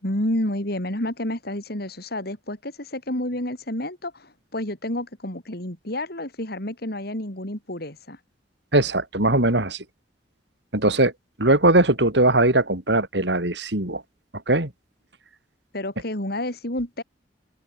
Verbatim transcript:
Mm, muy bien, menos mal que me estás diciendo eso. O sea, después que se seque muy bien el cemento, pues yo tengo que como que limpiarlo y fijarme que no haya ninguna impureza. Exacto, más o menos así. Entonces, luego de eso, tú te vas a ir a comprar el adhesivo, ¿ok? Pero que es un adhesivo, un té.